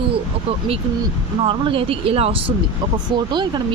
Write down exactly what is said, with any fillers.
ఒక మీకు నార్మల్గా అయితే ఇలా వస్తుంది ఒక ఫోటో. ఇక్కడ